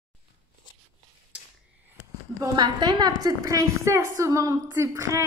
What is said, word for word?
Bon matin, ma petite princesse ou mon petit prince!